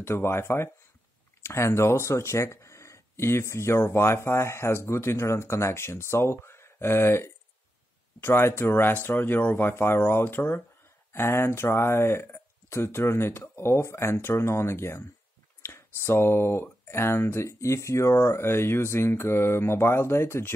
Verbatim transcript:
the Wi-Fi, and also check if your Wi-Fi has good internet connection. So uh, try to restore your Wi-Fi router and try to turn it off and turn on again. So, and if you're uh, using uh, mobile data,